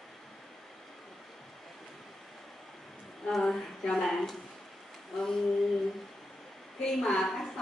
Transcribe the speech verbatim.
Uh, chào bạn. Um, khi mà phát